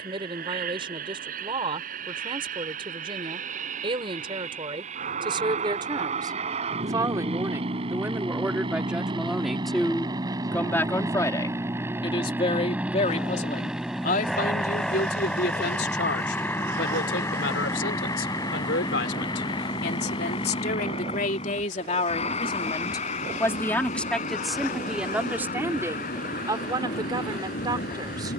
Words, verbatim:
committed in violation of district law were transported to Virginia, alien territory, to serve their terms. The following morning, the women were ordered by Judge Maloney to come back on Friday. It is very, very puzzling. I find you guilty of the offense charged, but will take the matter of sentence under advisement. Incidents during the gray days of our imprisonment was the unexpected sympathy and understanding of one of the government doctors.